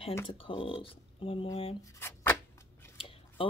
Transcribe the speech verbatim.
Pentacles. One more.